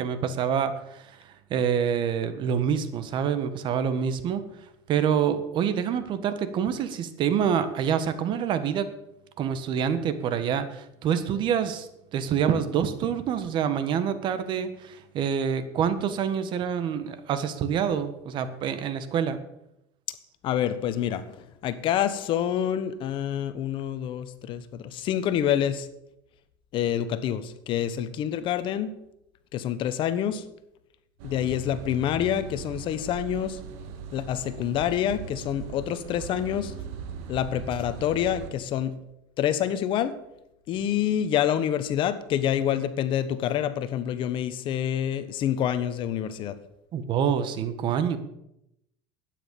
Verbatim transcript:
Me pasaba eh, lo mismo, ¿sabes? Me pasaba lo mismo. Pero, oye, déjame preguntarte, ¿cómo es el sistema allá? O sea, ¿cómo era la vida como estudiante por allá? ¿Tú estudias, te estudiabas dos turnos? O sea, mañana, tarde. Eh, ¿cuántos años eran, has estudiado? O sea, en en la escuela. A ver, pues mira, acá son ah, uno, dos, tres, cuatro, cinco niveles eh, educativos, que es el kindergarten, que son tres años, de ahí es la primaria, que son seis años, la secundaria, que son otros tres años, la preparatoria, que son tres años igual, y ya la universidad, que ya igual depende de tu carrera. Por ejemplo, yo me hice cinco años de universidad. Wow, cinco años.